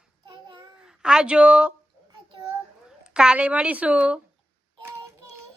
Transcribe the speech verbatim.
આજો કાલે મળીશું.